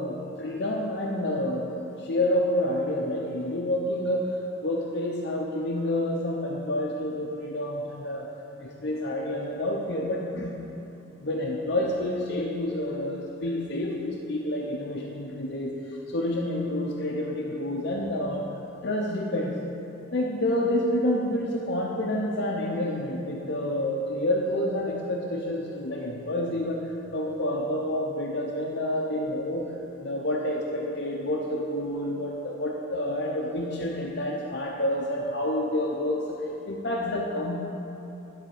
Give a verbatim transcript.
freedom and uh, share of our ideas, like daily working uh, workplace have giving uh, some employees to the freedoms and uh, express ideas without fear. But when employees feel safe to uh, feel safe to speak, like innovation increases, solution improves, creativity grows, and uh, trust depends. Like the this freedom builds confidence and engagement with uh, clear goals and expectations too. Like employees even perf- uh, perform better when uh, they know the, what they expected, what's the goal, what what uh, and which deadlines matters, and how their works impacts the company.